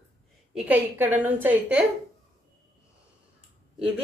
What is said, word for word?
ఇక ఇక్కడ నుంచి అయితే ఇది